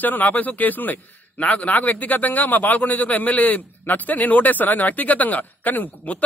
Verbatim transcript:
నాపై కేసులు ఉన్నాయి. నాకు నాకు వ్యక్తిగతంగా మా బాల్కొండ నియోజకవర్గం ఎమ్మెల్యే నచ్చితే నేను ఓటేస్తాను, అది వ్యక్తిగతంగా. కానీ మొత్తం